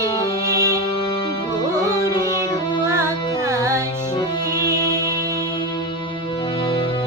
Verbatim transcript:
ভোরের আকাশে।